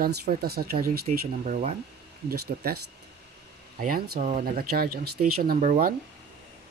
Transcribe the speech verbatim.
Transfer ta sa charging station number one just to test. Ayan, so nag-charge ang station number one.